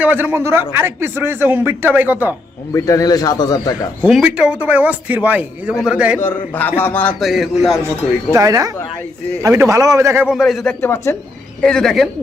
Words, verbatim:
বন্ধুরা আরেক পিস রয়েছে হুমবিটটা ভাই কত? হুমবিটটা নিলে সাত হাজার টাকা। হুমবিটটাও তো ভাই অস্থির ভাই। এই যে বন্ধুরা দেখেন বাবা মা তো এগুলার মতোই, তাই না? আমি একটু ভালোভাবে দেখাই বন্ধুরা। এই যে দেখতে পাচ্ছেন, এই যে দেখেন